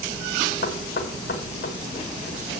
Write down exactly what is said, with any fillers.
(no speech)